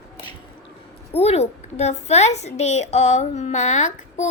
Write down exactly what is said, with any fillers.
Uruk, the first day of Magh